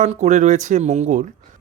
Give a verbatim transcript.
করে রয়েছে মঙ্গল